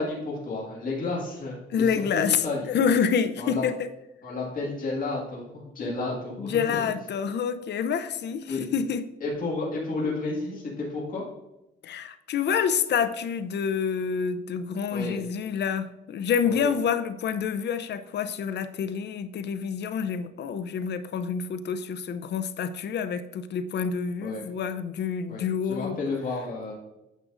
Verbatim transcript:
salé pour toi. Les glaces, ils Les sont aussi glaces, salées. oui. On l'a- on l'appelle gelato. Gelato. Gelato, ok, merci. Oui. Et pour, et pour le Brésil, c'était pourquoi? Tu vois le statut de, de grand Oui, Jésus là? J'aime bien oui. voir le point de vue à chaque fois sur la télé et télévision. J'aime, oh, j'aimerais prendre une photo sur ce grand statut avec tous les points de vue, Ouais, voir du, ouais. du Je me haut. rappelle voir.